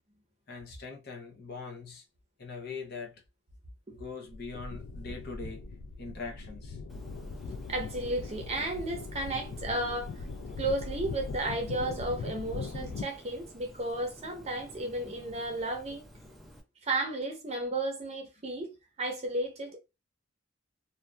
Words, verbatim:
and strengthen bonds in a way that goes beyond day to day interactions. Absolutely, and this connects uh, closely with the ideas of emotional check ins because sometimes, even in the loving families, members may feel isolated